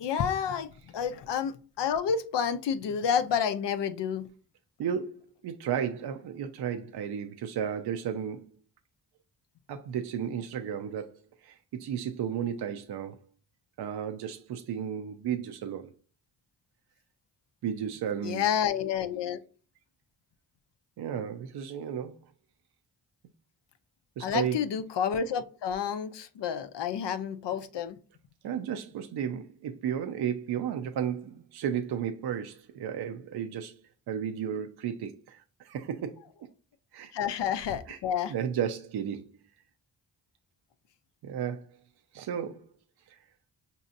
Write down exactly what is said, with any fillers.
Yeah, I, I um I always plan to do that, but I never do. You you tried uh, you tried I D because uh, there's an updates in Instagram that it's easy to monetize now. Uh, just posting videos alone, videos and Yeah, yeah, yeah. yeah, because you know I just like to make do covers of songs, but I haven't posted them. yeah, just post them if you want. If you want, you can send it to me first. Yeah, I, I just I'll read your critic. Yeah. Yeah, just kidding. Yeah. So